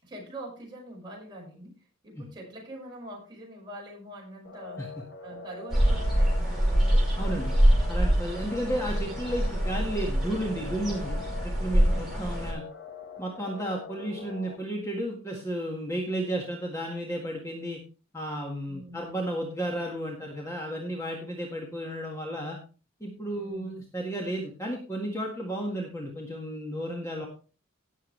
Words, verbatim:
చెట్లు ఆక్సిజన్ ఇవ్వాలి గానీ, ఇప్పుడు హ్మ్. చెట్లకే మనం ఆక్సిజన్ ఇవ్వాలేమో అన్నంత ఆహ్, కరువయిపోయింది సిట్యుయేషన్. అవునండి. అలాంటి ఎందుకంటే ఆ చెట్లలో ఇప్పుడు గాలి లేదు. ధూళుంది, దుమ్ముంది. చెట్ల మీద మొత్తం ఆహ్, మొత్తం అంతా pollution polluted plus vehicle exhaust అంతా దాని మీదే పడిపోయింది. ఆహ్, హ్మ్, హ్మ్. కర్బన ఉద్గారాలు అంటారు కదా! అవన్నీ వాటి మీదే పడిపోయి ఉండడం వల్ల ఇప్పుడు హ్మ్. సరిగా లేదు. కానీ కొన్ని చోట్ల బావుందనుకోండి. కొంచెం దూరంగా లో